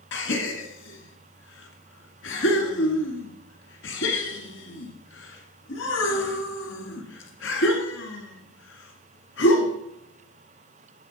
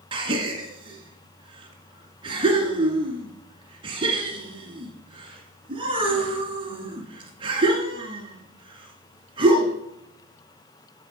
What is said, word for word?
(no speech)